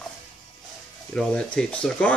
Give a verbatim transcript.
Get all that tape stuck on.